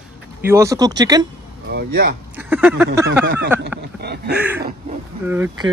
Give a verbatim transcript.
You also cook chicken? Uh, yeah. Okay.